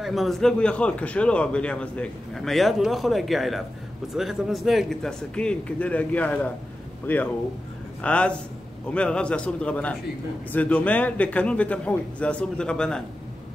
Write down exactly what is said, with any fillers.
עם המזלג הוא יכול, קשה לו בלי המזלג. עם היד הוא לא יכול להגיע אליו. הוא צריך את המזלג, את הסכין, כדי להגיע אל הפרי ההוא. אז אומר הרב, זה אסור מדרבנן. זה דומה לקנון ותמחוי, זה אסור מדרבנן.